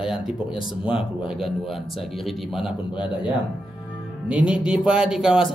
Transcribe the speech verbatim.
Yanti pokoknya semua keluarga nuansa Giri dimanapun berada ya. Nini Diva di kawasan